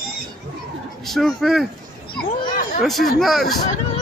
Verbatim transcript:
Sophie, this is nuts.